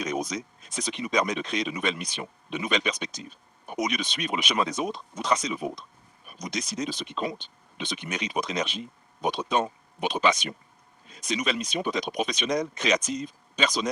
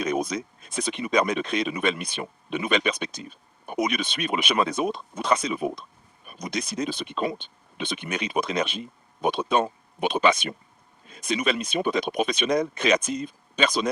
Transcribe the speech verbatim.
et oser, c'est ce qui nous permet de créer de nouvelles missions, de nouvelles perspectives. Au lieu de suivre le chemin des autres, vous tracez le vôtre. Vous décidez de ce qui compte, de ce qui mérite votre énergie, votre temps, votre passion. Ces nouvelles missions peuvent être professionnelles, créatives, personnelles,